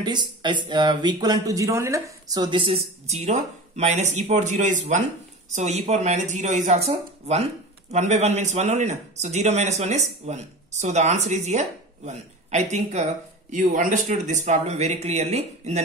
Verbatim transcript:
is uh, equivalent to zero only. So this is zero minus e power zero is one. So e power minus zero is also one. one by one means one only. Na? So zero minus one is one. So the answer is here one. I think uh, you understood this problem very clearly. In the